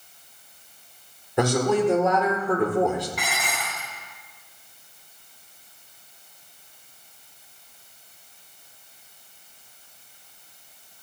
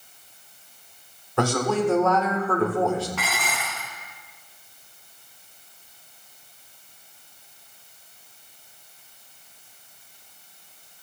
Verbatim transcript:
Presently the latter heard a voice.